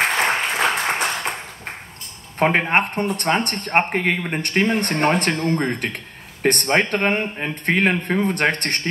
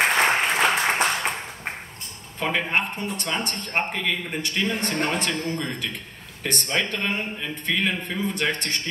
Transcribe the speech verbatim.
Von den achthundertzwanzig abgegebenen Stimmen sind neunzehn ungültig. Des Weiteren entfielen fünfundsechzig Stimmen.